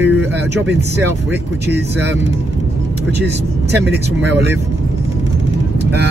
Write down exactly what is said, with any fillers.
A job in Southwick, which is um, which is ten minutes from where I live.